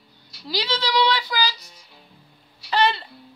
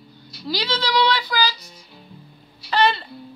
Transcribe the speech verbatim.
Neither of them are my friends. And